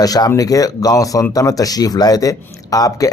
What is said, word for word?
शामली के गांव सोनता में तशरीफ़ लाए थे। आपके